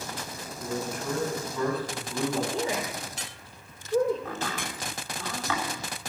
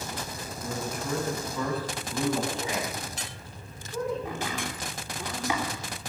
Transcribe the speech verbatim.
Terrific first blue light.